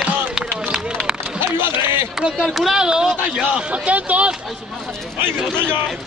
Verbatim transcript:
¡Ay, mi madre! ¡Los calculados! ¡Batalla! ¡Atentos! ¡Ay, mi batalla!